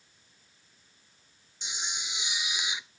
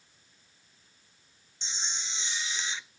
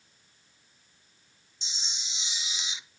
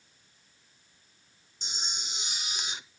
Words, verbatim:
(no speech)